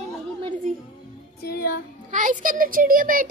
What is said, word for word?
मेरी मर्जी। चिड़िया, हाँ इसके अंदर चिड़िया बैठी।